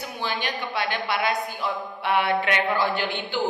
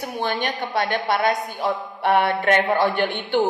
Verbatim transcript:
semuanya kepada para si uh, driver ojol itu